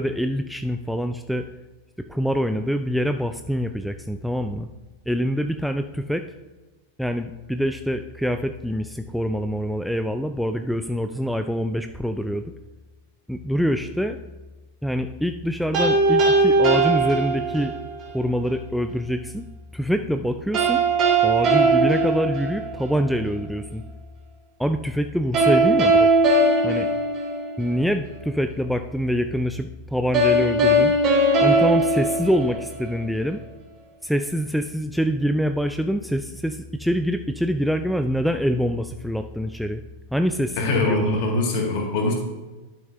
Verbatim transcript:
elli kişinin falan işte, işte kumar oynadığı bir yere baskın yapacaksın, tamam mı? Elinde bir tane tüfek, yani bir de işte kıyafet giymişsin, korumalı morumalı, eyvallah. Bu arada göğsünün ortasında iPhone on beş Pro duruyordu. Duruyor işte. Yani ilk dışarıdan ilk iki ağacın üzerindeki korumaları öldüreceksin. Tüfekle bakıyorsun, ağacın dibine kadar yürüyüp tabancayla öldürüyorsun. Abi tüfekle vursaydın ya. Hani niye tüfekle baktın ve yakınlaşıp tabancayla öldürdün? Hani tamam sessiz olmak istedin diyelim. Sessiz sessiz içeri girmeye başladın. Sessiz sessiz içeri girip içeri girer girmez neden el bombası fırlattın içeri? Hani sessiz giriyordun?